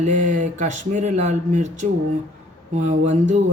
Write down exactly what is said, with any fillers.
ಅಲ್ಲಿ ಕಾಶ್ಮೀರಿ ಲಾಲ್ ಮಿರ್ಚು ಒಂದು